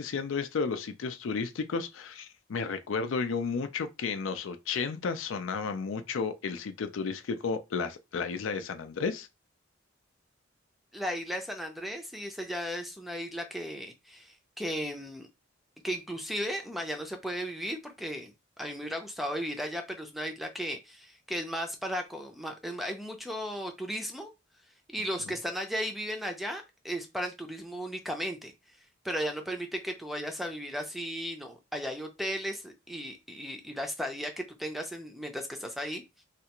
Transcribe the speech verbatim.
diciendo esto de los sitios turísticos, me recuerdo yo mucho que en los ochenta sonaba mucho el sitio turístico, las- la isla de San Andrés. La isla de San Andrés, y esa ya es una isla que, que, mm, que inclusive allá no se puede vivir porque a mí me hubiera gustado vivir allá, pero es una isla que, que es más para... co- ma- em, hay mucho turismo y los que Ujú. están allá y viven allá es para el turismo únicamente, pero allá no permite que tú vayas a vivir así, no, allá hay hoteles y, y, y la estadía que tú tengas en- mientras que estás ahí.